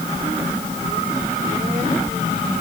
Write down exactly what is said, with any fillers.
(no speech)